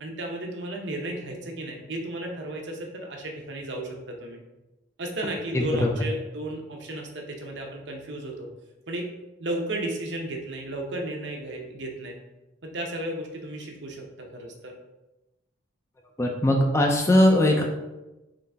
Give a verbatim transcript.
आणि त्यामध्ये तुम्हाला निर्णय घ्यायचा की नाही, हे तुम्हाला ठरवायचं असेल, तर अशा ठिकाणी जाऊ शकता तुम्ही. असतं ना, की अगदी दोन बरोबर. ऑप्शन दोन ऑप्शन असतात, त्याच्यामध्ये आपण कन्फ्यूज होतो. पण एक लवकर डिसिजन घेत नाही, लवकर निर्णय घ्याय घेत नाही. मग त्या सगळ्या गोष्टी तुम्ही शिकू शकता खरंच तर. बरं. मग असं एक